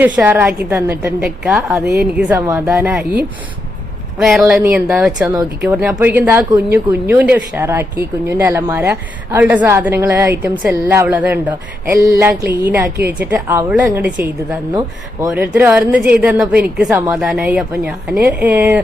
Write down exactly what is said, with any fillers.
ഉഷാറാക്കി തന്നിട്ടുണ്ടക്ക. അതേ എനിക്ക് സമാധാനമായി. വേറെ നീ എന്താ വെച്ചാ നോക്കിക്കോ പറഞ്ഞു. അപ്പോഴേക്കും എന്താ കുഞ്ഞു കുഞ്ഞുവിന്റെ ഉഷാറാക്കി. കുഞ്ഞുവിന്റെ അലമാര അവളുടെ സാധനങ്ങൾ ഐറ്റംസ് എല്ലാം അവളത് ഉണ്ടോ എല്ലാം ക്ലീൻ ആക്കി വെച്ചിട്ട് അവള് അങ്ങോട്ട് ചെയ്തു തന്നു. ഓരോരുത്തരും ഓരോന്ന് ചെയ്തു തന്നപ്പോ എനിക്ക് സമാധാനമായി. അപ്പൊ ഞാന്